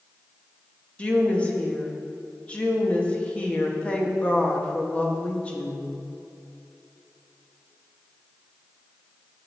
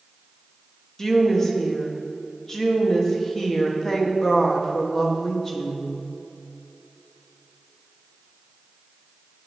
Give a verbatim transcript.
June is here, June is here, thank God for lovely June.